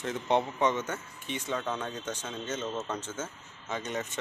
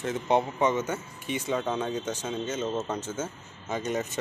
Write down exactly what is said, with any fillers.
So ಇದು popup ಆಗುತ್ತೆ, key slot on ಆಗಿದ ತಕ್ಷಣ ನಿಮಗೆ ಲೋಗೋ ಕಾಣಿಸುತ್ತೆ. ಹಾಗೆ ಲೆಫ್ಟ್ ಸೈಡ್